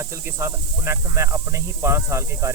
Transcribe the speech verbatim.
हिमाचल के साथ कनेक्ट मैं अपने ही पाँच साल के कार्य